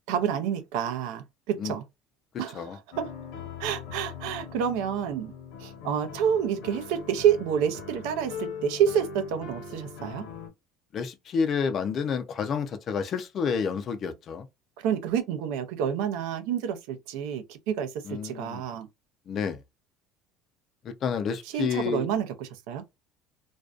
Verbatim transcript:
답은 아니니까. 음 그쵸? 그쵸. 그러면 어 처음 이렇게 했을 때 실 뭐 레시피를 따라 했을 때 실수했던 적은 없으셨어요? 레시피를 만드는 과정 자체가 실수의 연속이었죠. 그러니까 그게 궁금해요. 그게 얼마나 힘들었을지 깊이가 음 있었을지가. 네. 일단은 시행착오를 레시피 얼마나 겪으셨어요?